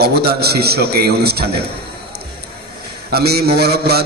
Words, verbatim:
অবদান শীর্ষক এই অনুষ্ঠানে আমি মোবারকবাদ